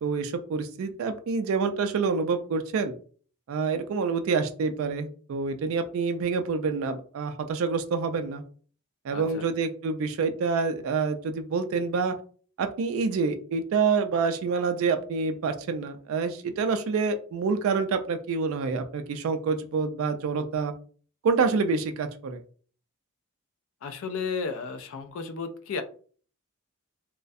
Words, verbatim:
তো এসব পরিস্থিতিতে আপনি যেমনটা আসলে অনুভব করছেন, আ এরকম অনুভূতি আসতেই পারে। তো এটা নিয়ে আপনি ভেঙে পড়বেন না, আ হতাশাগ্রস্ত হবেন না। এবং আচ্ছা। যদি একটু বিষয়টা আ যদি বলতেন বা আপনি এই যে এটা বা সীমানা যে আপনি পারছেন না, আ সেটার আসলে মূল কারণটা আপনার কি মনে হয়? আপনার কি সংকোচবোধ বা জড়তা কোনটা আসলে বেশি কাজ করে? আসলে আ সংকোচবোধ কি